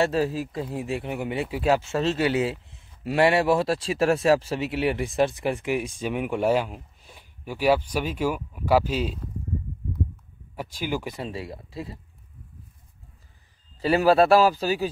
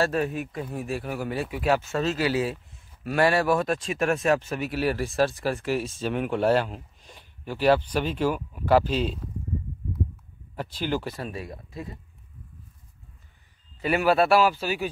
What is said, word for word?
ही कहीं देखने को मिले, क्योंकि आप सभी के लिए मैंने बहुत अच्छी तरह से आप सभी के लिए रिसर्च करके इस ज़मीन को लाया हूं, जो कि आप सभी को काफ़ी अच्छी लोकेशन देगा। ठीक है, चलिए मैं बताता हूं आप सभी को